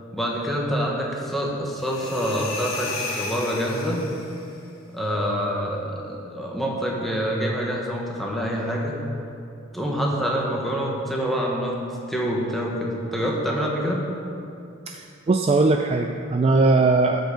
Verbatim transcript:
وبعد كده انت عندك الصل- الصلصة بتاعتك بره جاهزة. آه، مامتك جايبها جاهزة، مامتك عاملاها أي حاجة، تقوم حاطط عليها المكرونة وتسيبها بقى على النار تستوي وبتاع وكده. انت جربت تعملها قبل كده؟ بص هقول لك حاجه، انا